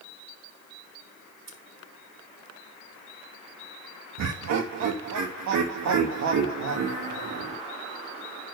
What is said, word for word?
(no speech)